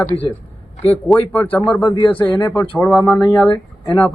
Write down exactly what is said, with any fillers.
આપી છે કે કોઈ પણ ચમરબંધી હશે એને પણ છોડવામાં નહીં આવે, એના